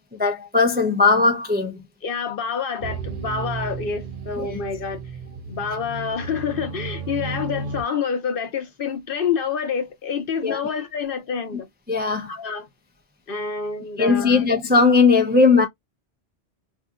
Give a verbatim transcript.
That person Baba came. Yeah, Baba, that Baba, yes, oh my Yes. god. Baba, you have that song also that is in trend nowadays. It is Yeah. now also in a trend. Yeah. Uh, You and can uh, see that song in every